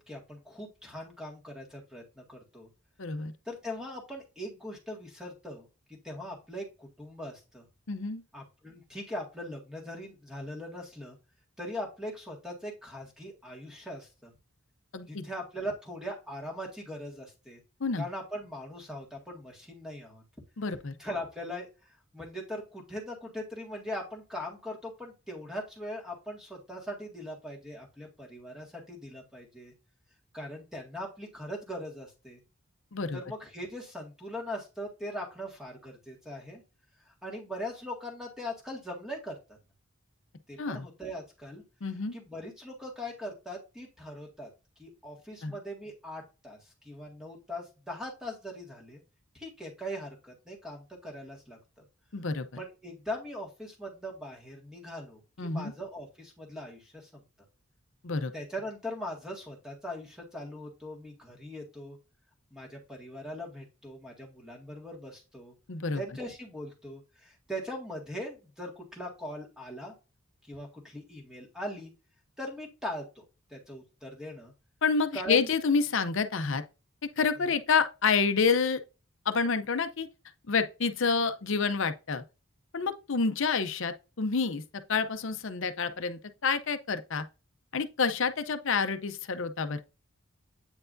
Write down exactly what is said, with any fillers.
की आपण खूप छान काम करायचा प्रयत्न करतो. बरोबर. तर तेव्हा आपण एक गोष्ट विसरतो, की तेव्हा आपलं एक कुटुंब असतं. हं, हं. आपण ठीक आहे आपलं लग्न जरी झालेलं नसलं, तरी आपलं एक स्वतःचं एक खाजगी आयुष्य असतं. जिथे अगदीच. आपल्याला थोड्या आरामाची गरज असते. हो ना. कारण आपण माणूस आहोत, आपण मशीन नाही आहोत. बरोबर. तर आपल्याला म्हणजे तर कुठे ना कुठेतरी म्हणजे आपण काम करतो, पण तेवढाच वेळ आपण स्वतःसाठी दिला पाहिजे, आपल्या परिवारासाठी दिला पाहिजे. कारण त्यांना आपली खरंच गरज असते. तर बरोबर. मग हे जे संतुलन असतं ते राखणं फार गरजेचं आहे आणि बऱ्याच लोकांना ते आजकाल जमलंय करतात. ते अच्छा. पण होतंय आजकाल, हं, हं. की बरीच लोकं काय करतात, ती ठरवतात, की अच्छा. ऑफिसमध्ये मी आठ तास किंवा नऊ तास, दहा तास जरी झाले, ठीक आहे, काही हरकत नाही, काम तर करायलाच लागतं. बरोबर. पण एकदा मी ऑफिसमधनं बाहेर निघालो, की हं, हं. माझं ऑफिसमधलं आयुष्य संपतं. बरोबर. त्याच्यानंतर माझं स्वतःचं आयुष्य चालू होतो. मी घरी येतो, माझ्या परिवाराला भेटतो, माझ्या मुलांबरोबर बसतो, बरोबर. त्यांच्याशी बोलतो. त्याच्यामध्ये जर कुठला कॉल आला किंवा कुठली ईमेल आली, तर मी टाळतो त्याचं उत्तर देणं. पण मग हे कारण जे तुम्ही सांगत आहात, हे खरोखर हं, एका आयडियल आपण म्हणतो ना, की व्यक्तीचं जीवन वाटतं. पण मग तुमच्या आयुष्यात तुम्ही सकाळपासून संध्याकाळपर्यंत काय-काय करता आणि कशा त्याच्या प्रायोरिटीज ठरवता बरं?